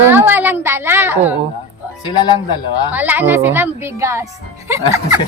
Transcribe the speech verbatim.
Ah, walang dala. Oo. Sila lang dalawa? Wala na Oo. silang bigas.